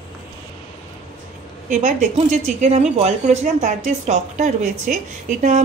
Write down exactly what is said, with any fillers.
এবার দেখুন যে চিকেন আমি বয়েল করেছিলাম তার যে স্টকটা রয়েছে এটা